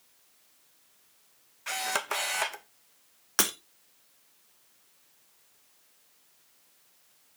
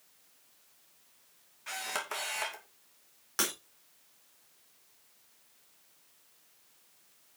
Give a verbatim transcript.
(no speech)